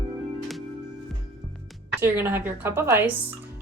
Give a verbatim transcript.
So you're gonna have your cup of ice,